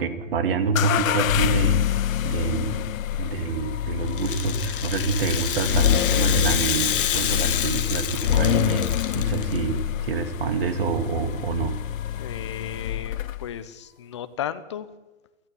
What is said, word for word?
eh, variando un poquito aquí de, de, de, de los gustos. No sé si te gusta también el anime, pues, las películas tipo anime, no sé si, si eres fan de eso o, o no. Eh, pues no tanto,